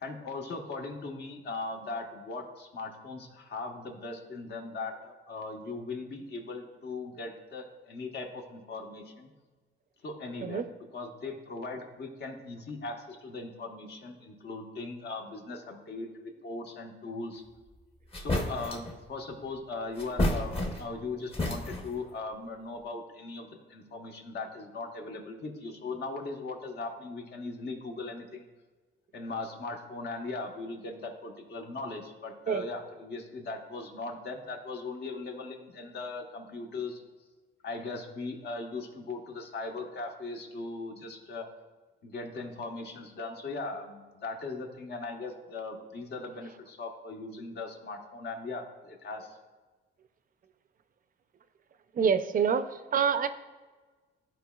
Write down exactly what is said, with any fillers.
And also, according to me, uh, that what smartphones have the best in them, that uh, you will be able to get the any type of information so anywhere, Correct. because they provide quick and easy access to the information, including uh, business update, reports, and tools. So, uh, for suppose uh, you are uh, uh, you just wanted to um, know about any of the information that is not available with you. So nowadays, what is happening? We can easily Google anything in my smartphone, and yeah, we will get that particular knowledge. But uh, Correct. yeah, previously that was not that. That was only available in in the computers. I guess we uh, used to go to the cyber cafes to just uh, get the informations done. So yeah, um, that is the thing, and I guess the these are the benefits of uh, using the smartphone, and yeah, it has. Yes, you know, uh,